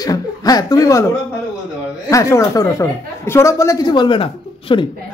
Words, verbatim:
হ্যাঁ তুমি বলো। হ্যাঁ সৌরভ সৌরভ সৌরভ সৌরভ বলে কিছু বলবে না, শুনি।